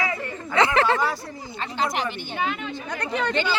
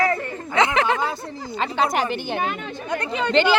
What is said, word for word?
বাবা আসেনি।